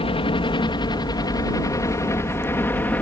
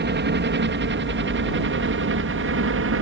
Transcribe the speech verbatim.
(no speech)